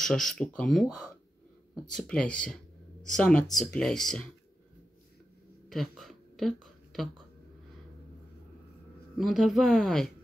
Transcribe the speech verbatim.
штука мух. Отцепляйся. Сам отцепляйся. Так, так, так. Ну давай.